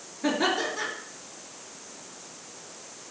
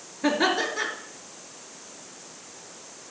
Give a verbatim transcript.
(no speech)